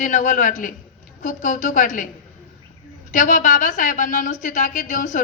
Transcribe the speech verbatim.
नवल वाटले, खूप कौतुक वाटले. तेव्हा बाबासाहेबांना नुसती ताकीद देऊन